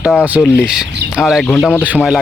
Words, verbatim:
আটটা চল্লিশ আর এক ঘন্টার মতো সময় লাগে।